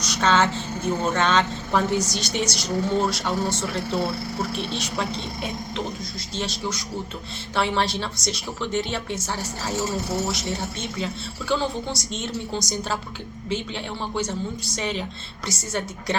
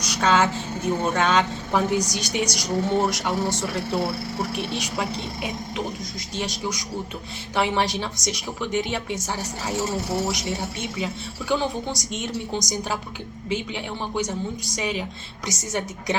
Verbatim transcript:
buscar, de orar, quando existem esses rumores ao nosso redor, porque isto aqui é todos os dias que eu escuto. Então imagina vocês que eu poderia pensar assim, ah, eu não vou hoje ler a Bíblia, porque eu não vou conseguir me concentrar, porque a Bíblia é uma coisa muito séria, precisa de